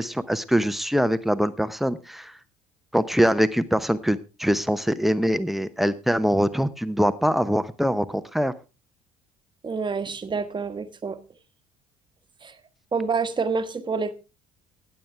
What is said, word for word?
question, est-ce que je suis avec la bonne personne? Quand tu es avec une personne que tu es censé aimer et elle t'aime en retour, tu ne dois pas avoir peur, au contraire. Ouais, je suis d'accord avec toi. Bon, bah, je te remercie pour les